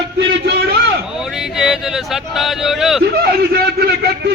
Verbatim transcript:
చూడు, మోడీ చేతులు సత్తా చూడు, శివాజీ చేతులు కత్తి